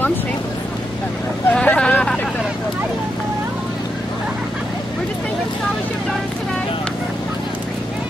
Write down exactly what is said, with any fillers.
I'm shameless. We're just thinking scholarship donors today.